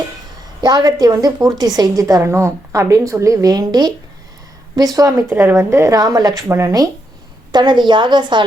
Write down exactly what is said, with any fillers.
யாகத்தை வந்து பூர்த்தி செஞ்சு தரணும் அப்படின்னு சொல்லி வேண்டி விஸ்வாமித்திரர் வந்து ராமலக்ஷ்மணனை தனது யாகசாலை